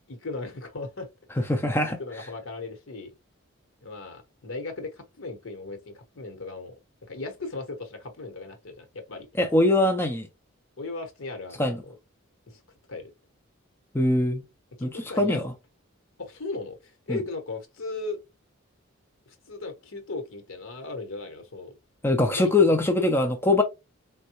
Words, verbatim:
行くのがこう行くのがはばかられるし、まあ大学でカップ麺食いも別にカップ麺とかもなんか安く済ませようとしたらカップ麺とかになっちゃうじゃんやっぱり。え、お湯は何？お湯は普通にある。使えるの？使える。へえ。めっちゃ使えねえわ。あ、そうなの？え、なんか普通普通だ給湯器みたいなのあるんじゃないの？その学食学食っていうかあの購買